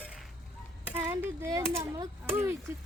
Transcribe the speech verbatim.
And then we